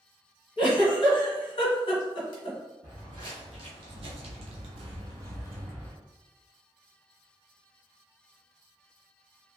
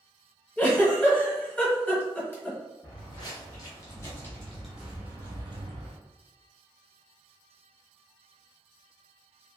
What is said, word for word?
(no speech)